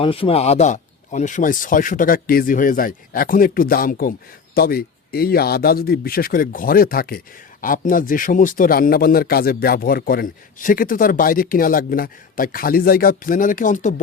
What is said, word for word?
অনেক সময় আদা অনেক সময় ছয়শো টাকা কেজি হয়ে যায়, এখন একটু দাম কম। তবে এই আদা যদি বিশেষ করে ঘরে থাকে, আপনার যে সমস্ত রান্নাবান্নার কাজে ব্যবহার করেন, সেক্ষেত্রে তার বাইরে কিনা লাগবে না। তাই খালি জায়গা প্ল্যানারকে অন্তত